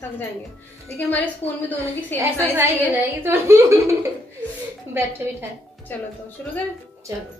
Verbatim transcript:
थक जाएंगे। देखिए हमारे स्पून में दोनों की सेम साइज हो जाएगी तो बैठे बिठाए। चलो तो शुरू करें। चलो